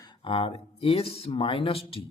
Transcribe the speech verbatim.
আর S minus টি